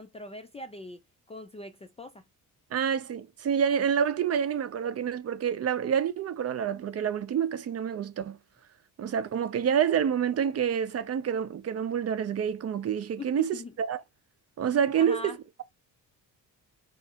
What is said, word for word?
controversia de con su ex esposa. Ah, sí, sí, ya ni- en la última ya ni me acuerdo quién es, porque la, ya ni me acuerdo la verdad, porque la última casi no me gustó. O sea, como que ya desde el momento en que sacan que, Dum- que Dumbledore es gay, como que dije, ¿qué necesidad? O sea, ¿qué Ajá. necesidad?